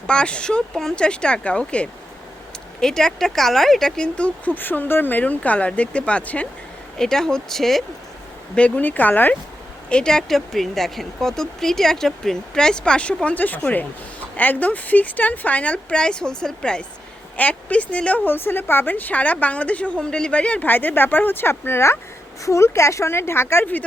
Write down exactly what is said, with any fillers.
পাঁচশো পঞ্চাশ টাকা। ওকে, এটা একটা কালার, এটা কিন্তু খুব সুন্দর মেরুন কালার দেখতে পাচ্ছেন, এটা হচ্ছে বেগুনি কালার। এটা একটা প্রিন্ট, দেখেন কত প্রিটি একটা প্রিন্ট। প্রাইস পাঁচশো পঞ্চাশ করে, একদম fixed and final price, wholesale price. এক পিস নিলেও হোলসেলে পাবেন, সারা বাংলাদেশে হোম ডেলিভারি। আর ভাইদের ব্যাপার হচ্ছে আপনারা ফুল ক্যাশ অনে ঢাকার ভিতরে